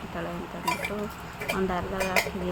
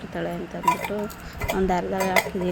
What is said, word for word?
ಮಾಡ್ಕೊತಾಳೆ ಅಂತಂದ್ಬಿಟ್ಟು ಒಂದು ಅರ್ಧ ಹಾಕಿದ್ದೀನಿ.